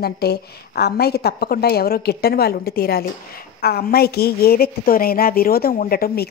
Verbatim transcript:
అంటే ఆ అమ్మాయికి తప్పకుండా ఎవరో గిట్టని వాళ్ళు ఉండి తీరాలి. ఆ అమ్మాయికి ఏ వ్యక్తితోనైనా విరోధం ఉండటం మీకు